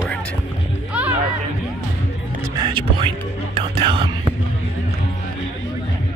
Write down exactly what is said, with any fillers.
It's match point. Don't tell him.